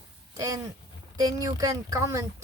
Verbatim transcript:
then then you can comment